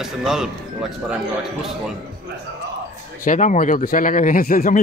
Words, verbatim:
hästi on halb, oleks parem, kui oleks pluss kolm. Seda muidugi, sellega